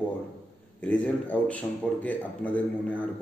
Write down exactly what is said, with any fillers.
পর result out সম্পর্কে আপনাদের মনে আর